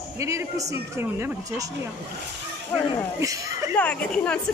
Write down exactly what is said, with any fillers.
قولي لي بيسي كيهون لا ما قلتهاش ليا لا قالت لي